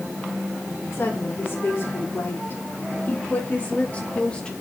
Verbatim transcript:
Suddenly his face grew white. He put his lips close to